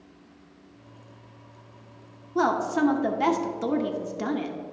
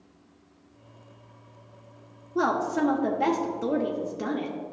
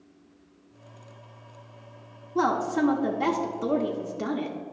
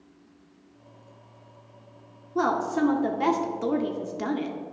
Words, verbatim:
Well, some of the best authorities has done it.